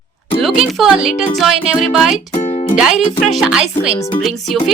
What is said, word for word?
Looking for a little joy in every bite? Dairy Fresh Ice Creams brings you